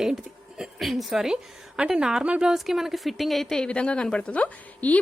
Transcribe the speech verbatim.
ఏంటిది సారీ అంటే నార్మల్ బ్లౌజ్కి మనకి ఫిట్టింగ్ అయితే ఏ విధంగా కనబడుతుందో ఈ